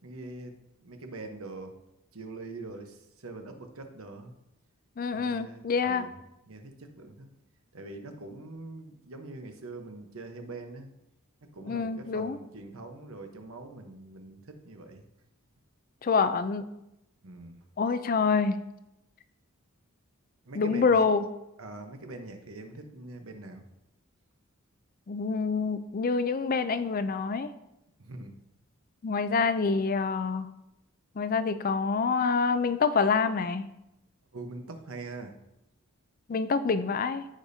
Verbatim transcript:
mấy mấy cái band đồ, Chillies rồi Seven Uppercut đồ. Ừ ừ, nghe, yeah. ừ, nghe thấy chất lượng đó. Tại vì nó cũng giống như ngày xưa mình chơi theo band á, nó cũng ừ, là một cái phần đúng. truyền thống rồi trong máu mình mình thích như vậy. Chuẩn. Ừ. Ôi trời. Mấy đúng bro. Nhạc, à, mấy cái band nhạc thì em thích band nào? Như những band anh vừa nói. Ngoài ra thì uh, ngoài ra thì có uh, Minh Tốc và Lam này. Ừ, Minh Tốc hay ha. Minh Tốc đỉnh vãi.